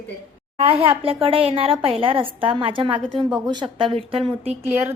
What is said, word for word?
हा आहे आपल्याकडे येणारा पहिला रस्ता. माझ्या मागे तुम्ही बघू शकता विठ्ठल मूर्ती क्लिअर